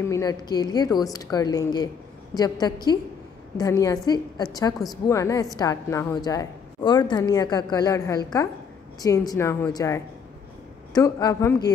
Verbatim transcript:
Minute के लिए roast कर लेंगे, जब तक कि धनिया से अच्छा खुशबू आना स्टार्ट ना हो जाए और धनिया का कलर हल्का चेंज ना हो जाए। तो अब हम